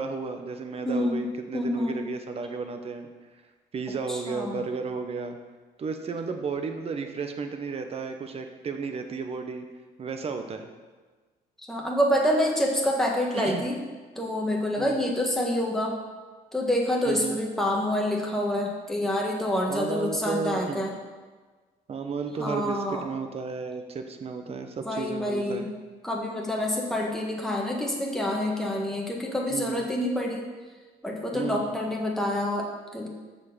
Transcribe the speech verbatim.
हुआ, जैसे मैदा हो गई, कितने दिनों की रखी है, सड़ा के बनाते हैं, पिज़्ज़ा हो अच्छा। गया, बर्गर हो गया। तो इससे मतलब बॉडी मतलब रिफ्रेशमेंट नहीं रहता है, कुछ एक्टिव नहीं रहती है बॉडी, वैसा होता है। अच्छा, आपको पता है मैं चिप्स का पैकेट लाई थी, तो मेरे को लगा हम्म। ये तो सही होगा। तो देखा तो इसमें हम्म। भी पाम ऑयल लिखा हुआ है कि यार ये तो और ज्यादा हाँ तो नुकसानदायक है। पाम ऑयल तो हर बिस्किट में हाँ, होता है, चिप्स में होता है, सब वही चीज़ों में वही। होता है। कभी मतलब ऐसे पढ़ के नहीं खाया ना कि इसमें क्या है क्या नहीं है, क्योंकि कभी हम्म। जरूरत ही नहीं पड़ी। बट वो तो हम्म। डॉक्टर ने बताया।